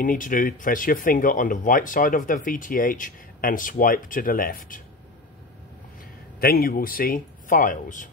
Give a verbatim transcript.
you need to do, press your finger on the right side of the V T H and swipe to the left. Then you will see Files.